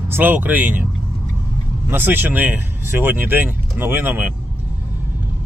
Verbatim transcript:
Слава Україні! Насичений сьогодні день новинами.